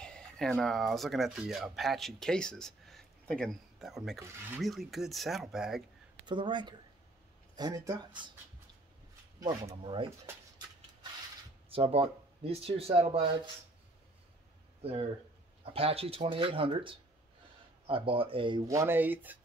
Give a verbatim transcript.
and uh, I was looking at the Apache cases, thinking that would make a really good saddlebag for the Ryker. And it does. Love when I'm right. So I bought these two saddlebags. They're Apache twenty-eight hundreds. I bought a one eighth